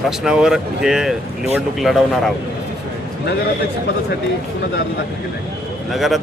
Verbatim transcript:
प्रश्नावर हे निवडणूक लढवणार आहोत. नगराध्यक्ष पदासाठी कुणाचा अर्ज दाखल केला आहे? नगराध्यक्ष